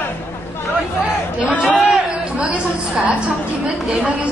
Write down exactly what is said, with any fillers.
네 명의 선수가 정 팀은 네 명의